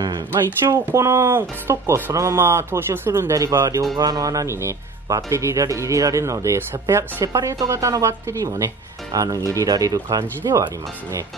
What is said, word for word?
うん。まあ一応このストックをそのまま踏襲するんであれば、両側の穴にね、バッテリー入れられるので、セパレート型のバッテリーもね、あの、入れられる感じではありますね。